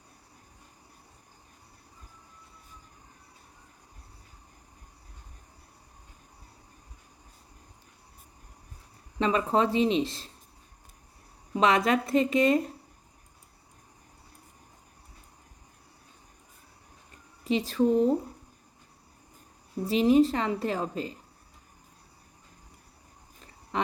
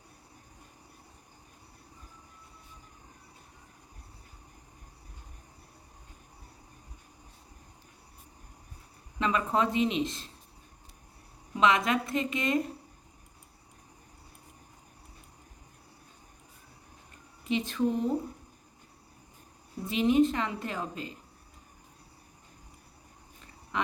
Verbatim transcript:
Number খ জিনিস, বাজার থেকে কিছু জিনিস আনতে হবে।